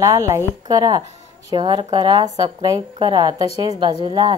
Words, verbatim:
like करा, share करा, subscribe करा, तसेच बाजूला